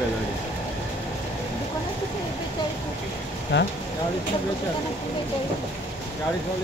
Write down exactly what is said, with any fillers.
दुकानात किती भेटायचं? हां चाळीस भेटायचं चाळीस